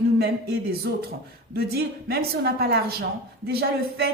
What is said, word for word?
nous-mêmes et des autres. De dire, même si on n'a pas l'argent, déjà le fait